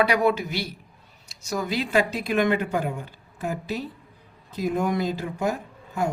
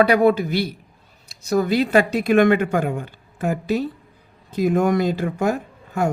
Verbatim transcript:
What about V? So V thirty kilometer per hour. thirty kilometer per hour.